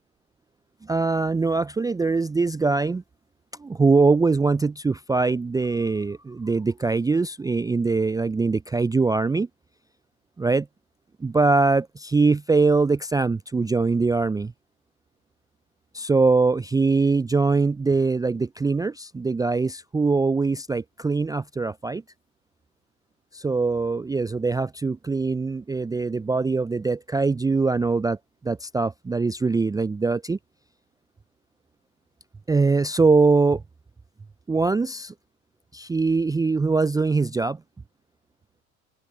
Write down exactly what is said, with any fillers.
Uh, no, actually, there is this guy who always wanted to fight the the, the kaijus i- in the like in the kaiju army, right? But he failed exam to join the army, so he joined the like the cleaners, the guys who always like clean after a fight. So yeah, so they have to clean uh, the the body of the dead kaiju and all that that stuff that is really like dirty. Uh, so once he, he he was doing his job,